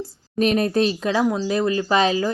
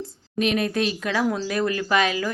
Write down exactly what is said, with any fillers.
నేనైతే ఇక్కడ ముందే ఉల్లిపాయల్లో